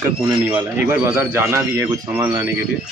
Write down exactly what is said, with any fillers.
होने नहीं वाला है। एक बार बाजार जाना भी है कुछ सामान लाने के लिए।